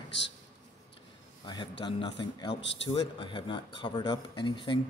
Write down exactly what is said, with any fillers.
I have done nothing else to it. I have not covered up anything